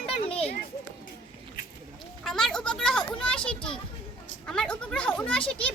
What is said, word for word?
নেই। আমার উপগ্রহ উনআশিটি। আমার উপগ্রহ উনআশিটি